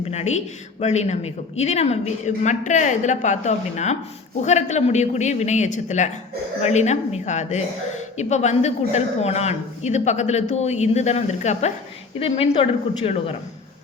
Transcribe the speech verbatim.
பின்னாடி வல்லினம் மிகும். இதே நம்ம மற்ற இதில் பார்த்தோம் அப்படின்னா உகரத்தில் முடியக்கூடிய வினை எச்சத்தில் வல்லினம் மிகாது. இப்போ வந்து கூட்டல் போனான், இது பக்கத்தில் தூ இந்து தானே வந்திருக்கு, அப்போ இது மென் தொடர் குற்றியல் உகரம்.